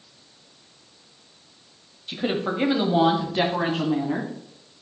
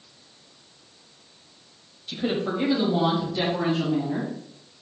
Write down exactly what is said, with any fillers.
She could have forgiven the want of deferential manner.